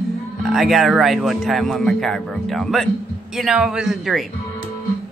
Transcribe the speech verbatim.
I got a ride one time when my car broke down. But, you know, it was a dream.